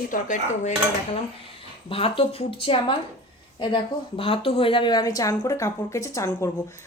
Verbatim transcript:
তরকারি তো হয়ে গেল দেখালাম, ভাতও ফুটছে আমার, এ দেখো ভাতও হয়ে যাবে। এবার আমি চান করে কাপড় কেচে চান করব।